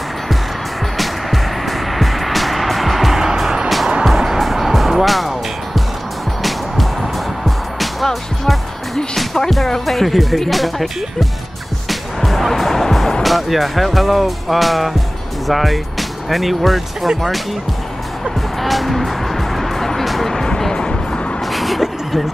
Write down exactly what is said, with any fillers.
Wow. Wow, she's more she's farther away than we realized. uh, yeah, he hello uh, Zai. Any words for Marky? um, happy birthday.